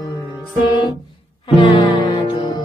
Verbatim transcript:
둘, 셋. 하나, 둘.